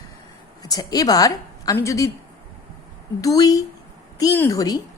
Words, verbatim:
আচ্ছা, এবার আমি যদি দুই তিন ধরি